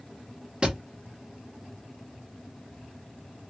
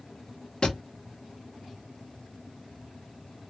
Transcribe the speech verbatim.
(no speech)